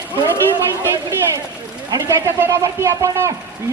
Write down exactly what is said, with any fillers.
दोन्ही बैल टेकडी आहे आणि त्याच्या जोरावरती आपण